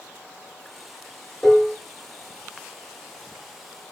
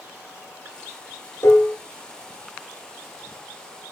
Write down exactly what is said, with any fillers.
(no speech)